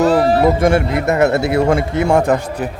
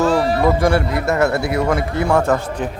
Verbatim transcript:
লোকজনের ভিড় দেখা যায়, দেখি ওখানে কি মাছ আসছে।